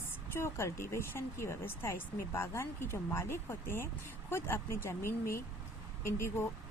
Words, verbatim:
जो कल्टीवेशन की व्यवस्था, इसमें बागान की जो मालिक होते हैं खुद अपनी ज़मीन में इंडिगो